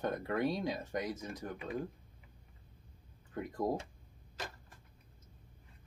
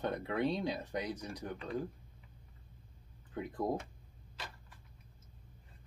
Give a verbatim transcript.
at a green and it fades into a blue. Pretty cool.